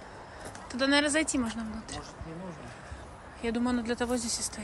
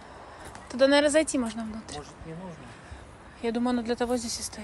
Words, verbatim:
Туда, наверное, зайти можно внутрь. Может, не нужно. Я думаю, она для того здесь и стоит.